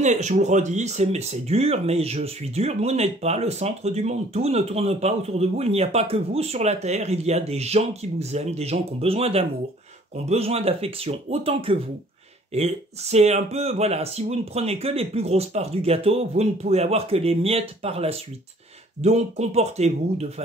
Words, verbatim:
Je vous le redis, c'est dur, mais je suis dur. Vous n'êtes pas le centre du monde. Tout ne tourne pas autour de vous. Il n'y a pas que vous sur la terre. Il y a des gens qui vous aiment, des gens qui ont besoin d'amour, qui ont besoin d'affection, autant que vous. Et c'est un peu, voilà, si vous ne prenez que les plus grosses parts du gâteau, vous ne pouvez avoir que les miettes par la suite. Donc, comportez-vous de façon